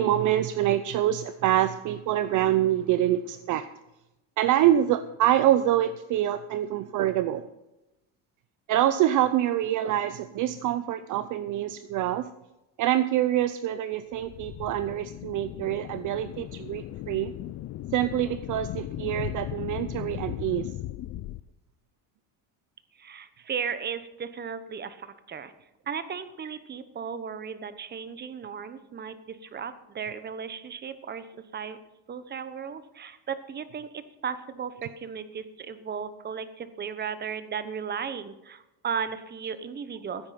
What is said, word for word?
moments when I chose a path people around me didn't expect. And I, I although it felt uncomfortable, it also helped me realize that discomfort often means growth. And I'm curious whether you think people underestimate their ability to break free simply because they fear that momentary unease. Fear is definitely a factor. And I think many people worry that changing norms might disrupt their relationship or society, social rules. But do you think it's possible for communities to evolve collectively rather than relying on a few individuals